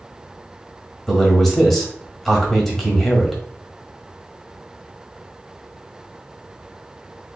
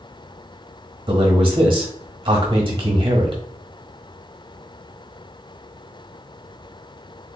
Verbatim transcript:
The letter was this: Acme to King Herod.